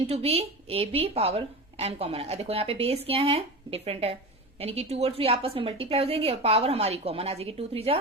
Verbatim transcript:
Into B, A B power M common है। देखो यहाँ पे बेस क्या है, डिफरेंट है, यानी कि टू और थ्री आपस में मल्टीप्लाई हो जाएंगे और पावर हमारी कॉमन आ जाएगी, टू थ्री जा